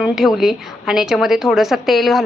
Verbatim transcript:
ठेवली आणि याच्यामध्ये थोडंसं तेल घालून